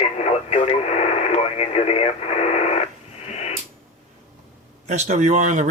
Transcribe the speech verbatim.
tuning, going into the amp. S W R on the